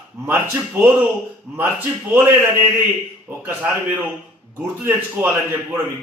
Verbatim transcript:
మర్చిపోదు, మర్చిపోలేదనేది ఒక్కసారి మీరు గుర్తు తెచ్చుకోవాలని చెప్పి కూడా